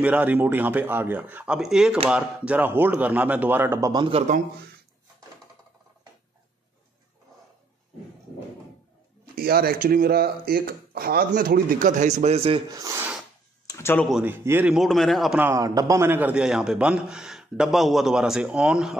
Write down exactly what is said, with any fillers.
मेरा रिमोट यहाँ पे आ गया। अब एक बार जरा होल्ड करना, मैं दोबारा डब्बा बंद करता हूं। यार एक्चुअली मेरा एक हाथ में थोड़ी दिक्कत है, इस वजह से चलो कोई नहीं। ये रिमोट मैंने अपना डब्बा मैंने कर दिया यहाँ पे बंद, डब्बा हुआ दोबारा से ऑन।